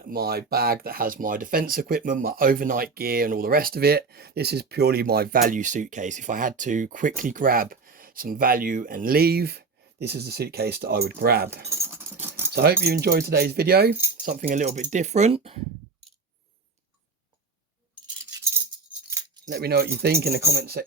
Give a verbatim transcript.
my bag that has my defense equipment, my overnight gear and all the rest of it. This is purely my value suitcase. If I had to quickly grab some value and leave, this is the suitcase that I would grab. So I hope you enjoyed today's video, something a little bit different. Let me know what you think in the comment section.